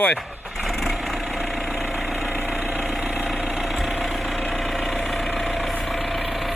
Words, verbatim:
Ой.